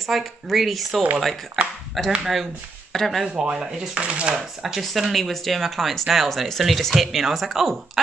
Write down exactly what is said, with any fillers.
It's like really sore. Like I, I don't know, I don't know why. Like it just really hurts. I just suddenly was doing my client's nails and it suddenly just hit me, and I was like, oh.